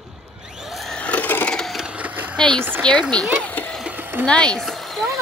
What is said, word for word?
Hey, you scared me. Nice.